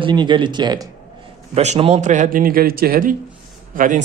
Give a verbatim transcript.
لينيغاليتي هادي. باش نمونطري هاد لينيغاليتي هادي غادي